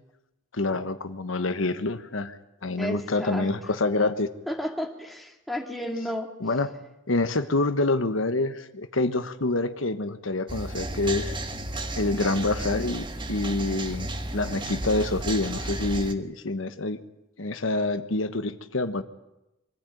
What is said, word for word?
Claro, como no elegirlo. Ah, a mí me gustan también las Exacto. cosas gratis. ¿A quién no? Bueno, en ese tour de los lugares, es que hay dos lugares que me gustaría conocer, que es el Gran Bazar y, y la Mezquita de Sofía. No sé si, si en esa, en esa guía turística, bueno,